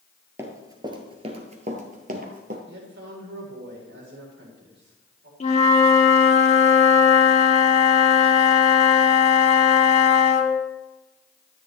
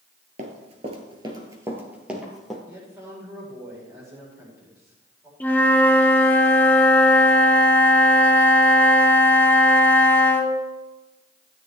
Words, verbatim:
Yet found her a boy as an apprentice.